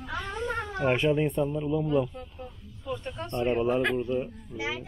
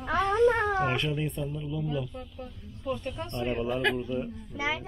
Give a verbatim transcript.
Aşağıda insanlar ulan bulam. Portakal suyu. Arabalar burada. Nerede?